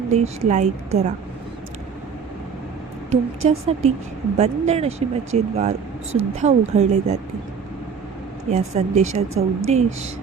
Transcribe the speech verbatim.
संदेश लाईक करा. तुमच्यासाठी बंद नशिबाचे द्वार सुद्धा उघडले जातील. या संदेशाचा उद्देश